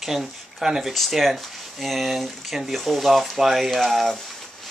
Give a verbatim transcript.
can kind of extend and can be held off by uh,